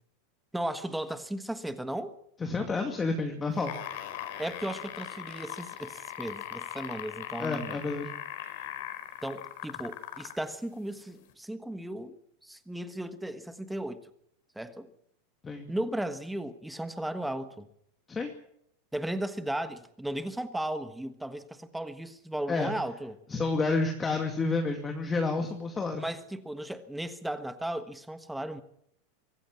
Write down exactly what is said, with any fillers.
Não, acho que o dólar tá cinco e sessenta, não? sessenta? É, não sei, depende, mas fala. É porque eu acho que eu transferi esses, esses meses, essas semanas, então... É, é verdade. Então, tipo, isso dá cinco mil quinhentos e sessenta e oito, certo? Sim. No Brasil, isso é um salário alto. Sim. Dependendo da cidade, não digo São Paulo, Rio, talvez para São Paulo e Rio esse valor é, não é alto. São lugares caros de viver mesmo, mas no geral são bons salários. Mas, tipo, no, nesse cidade natal, isso é um salário